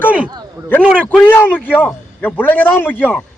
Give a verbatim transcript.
எனக்கும் என்னுடைய குழியா முக்கியம், என் பிள்ளைங்க தான் முக்கியம்.